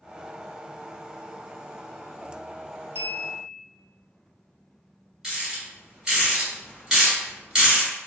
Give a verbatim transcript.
(no speech)